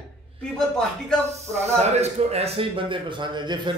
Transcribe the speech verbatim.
People party का पुराना sir, इसको ऐसे ही बंदे पसंद है। फिर